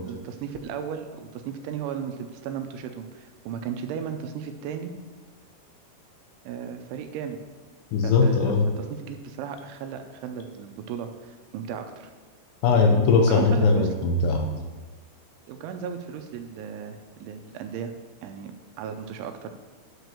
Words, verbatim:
التصنيف الاول والتصنيف الثاني هو اللي بتستنى مطوشته، وما كانش دايما التصنيف الثاني فريق جامد. بالظبط. اه فالتصنيف الجديد بصراحه خلى خلى البطوله ممتعه اكتر، اه يعني البطولة بصراحة وكمان خلى محتاجة فلوس بس ممتعة. وكمان زود فلوس لل... للانديه، يعني عدد مطوشه اكتر،